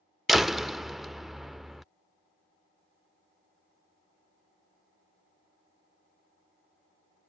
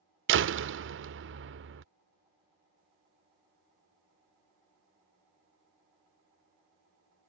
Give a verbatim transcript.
(no speech)